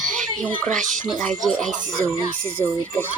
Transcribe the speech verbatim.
Yung crush ni R J ay si Zoe. Si Zoe kasi